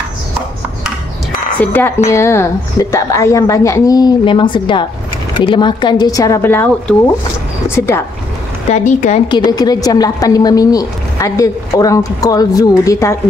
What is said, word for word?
Sedapnya. Letak ayam banyak ni memang sedap. Bila makan je cara berlauk tu sedap. Tadi kan kira-kira jam lapan lima minit ada orang call Zu, dia,